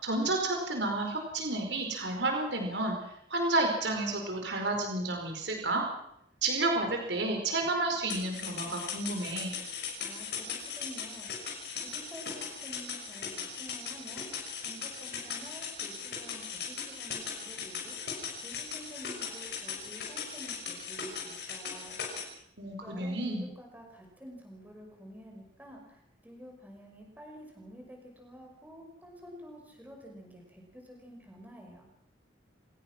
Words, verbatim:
전자차트나 혁진 앱이 잘 활용되면 환자 입장에서도 달라지는 점이 있을까? 진료받을 때 체감할 수 있는 변화가 궁금해. 어, 여러 그래. 전문가가 같은 정보를 공유하니까 진료 방향이 빨리 정리되기도 하고 혼선도 줄어드는 게 대표적인 변화예요.